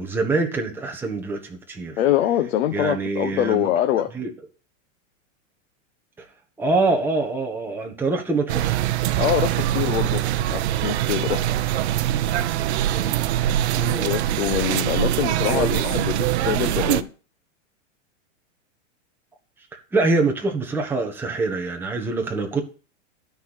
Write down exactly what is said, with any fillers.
وزمان كانت أحسن من دلوقتي بكتير. أيوه آه، زمان طبعًا كانت يعني أفضل وأروق. دي آه، آه، آه، آه، أنت رُحت مطروح؟ آه، رُحت كتير برضه، رُحت رُحت رُحت والأماكن بصراحة اللي حبيتها جدًا. لأ، هي مطروح بصراحة ساحرة، يعني عايز أقول لك أنا كنت